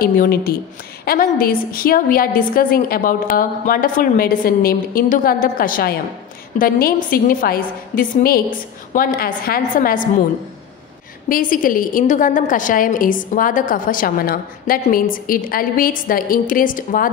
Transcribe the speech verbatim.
immunity. Among these, here we are discussing about a wonderful medicine named Indugandham Kashayam. The name signifies this makes one as handsome as moon. Basically, Indugandham Kashayam is Vada Kapha Shamana. That means it alleviates the increased Vada